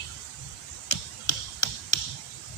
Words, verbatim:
(no speech)